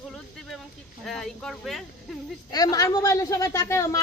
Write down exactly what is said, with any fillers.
হলুদ দিবে এবং কি ই করবে। এই মার মোবাইলে সবাই টাকা